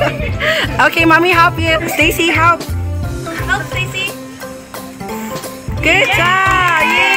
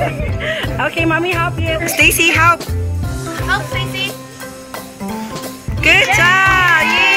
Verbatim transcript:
Okay, mommy help you. Stacy, help. Help, Stacy. Good job.